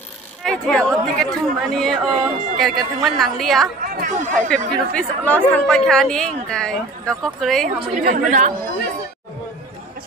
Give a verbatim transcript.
thì ở ticket thùng mà nè ờ cái cái thùng mình nặng đi á fifty rupees lo sang quay khá nè cái đó có cái họ mình chọn nữa